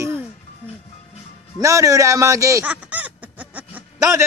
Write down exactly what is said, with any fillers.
No do that, monkey. Don't do